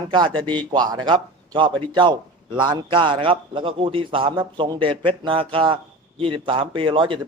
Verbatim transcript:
ก้าจะดีกว่านะครับชอบไปที่เจ้าล้านก้านะครับแล้วก็คู่ที่สามนะครับทรงเดชเพชรนาคายี่สิบสามปีหนึ่งร้อยเจ็ดสิบ